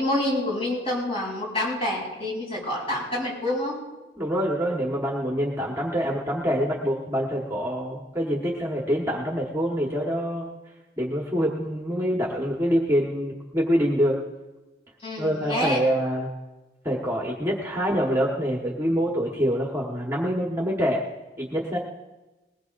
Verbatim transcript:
Mô hình của mình tầm khoảng một trăm trẻ thì mình sẽ có tám trăm mét vuông không? Đúng rồi, đúng rồi. Nếu mà bạn muốn nhìn tám trăm trẻ, một trăm trẻ thì bắt buộc bạn phải có cái diện tích là phải trên tám trăm mét vuông để cho nó để mà phù hợp mới đáp ứng được cái điều kiện về quy định được. Ừ, Rồi là phải nghe phải có ít nhất hai nhóm lớp này với quy mô tối thiểu là khoảng năm mươi năm mươi trẻ ít nhất đấy.